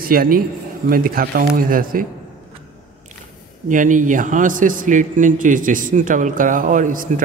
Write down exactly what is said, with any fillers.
यानी मैं दिखाता हूँ इधर से, यानी यहाँ से स्लिट ने जो डिस्टेंस ट्रेवल करा और इसने